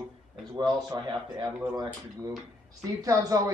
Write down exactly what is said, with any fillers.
as well, so I have to add a little extra glue. Steve Tubbs always